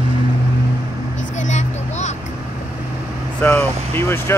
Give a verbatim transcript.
He's gonna have to walk. So he was just